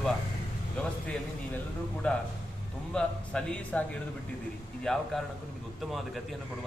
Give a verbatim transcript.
ವ್ಯವಸ್ಥೆಯಲ್ಲಿ ನೀವೆಲ್ಲರೂ ಕೂಡ ತುಂಬಾ ಸಲೀಸಾಗಿ ಹಿಡಿದು ಬಿಟ್ಟಿದ್ದೀರಿ. ಇದು ಯಾವ ಕಾರಣಕ್ಕೂ ನಿಮಗೆ ಉತ್ತಮವಾದ ಗತಿಯನ್ನು ಕೊಡುವ